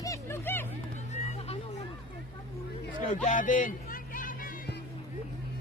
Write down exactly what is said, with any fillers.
Let's go, Gavin.